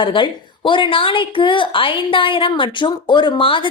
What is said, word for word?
ஒரு நாளைக்கு ஐந்தாயிரம் மற்றும் ஒரு மாத